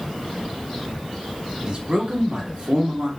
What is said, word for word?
It is broken by the formula